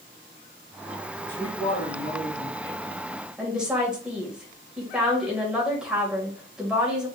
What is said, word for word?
And besides these, he found in another cavern the bodies of